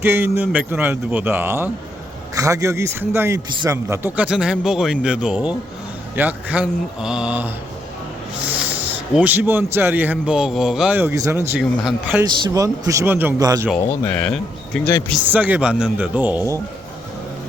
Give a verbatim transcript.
밖에 있는 맥도날드보다 가격이 상당히 비쌉니다. 똑같은 햄버거인데도 약 한 어, 오십 원짜리 햄버거가 여기서는 지금 한 팔십 원, 구십 원 정도 하죠. 네, 굉장히 비싸게 받는데도